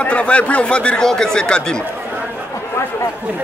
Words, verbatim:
On travaille puis on va dire que c'est Kadima.